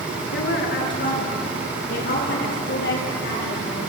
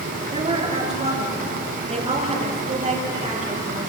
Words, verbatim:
There were about twelve. They all had their school bags attached with them.